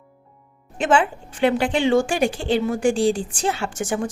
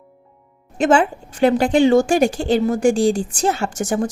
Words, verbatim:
এবার ফ্লেমটাকে লোতে রেখে এর মধ্যে দিয়ে দিচ্ছি হাফ চা চামচ